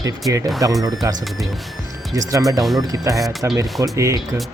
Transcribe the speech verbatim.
Certificate download ਕਰ ਸਕਦੇ ਹੋ। ਜਿਸ ਤਰ੍ਹਾਂ ਮੈਂ ਡਾਊਨਲੋਡ ਕੀਤਾ ਹੈ ਤਾਂ ਮੇਰੇ ਕੋਲ ਇਹ ਇੱਕ